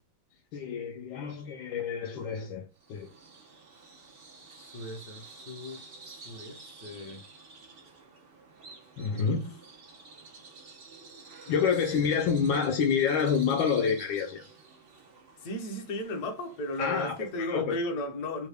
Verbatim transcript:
Sí, digamos que sureste, sí. Sureste, sur, sureste. Uh-huh. Yo creo que si miras un ma si miraras un mapa lo adivinarías ya. Sí, sí, sí, estoy en el mapa, pero la ah, verdad es que te digo, te digo, no, no,